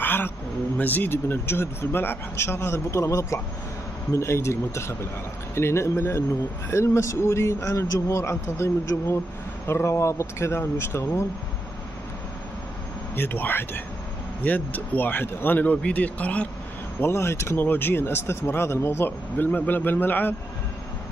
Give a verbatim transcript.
عرق ومزيد من الجهد في الملعب إن شاء الله هذه البطولة ما تطلع من أيدي المنتخب العراقي. اللي نأمله أنه المسؤولين عن الجمهور، عن تنظيم الجمهور، الروابط كذا، أنه يشتغلون يد واحدة يد واحدة. أنا لو بيدي القرار والله تكنولوجيا أستثمر هذا الموضوع بالملعب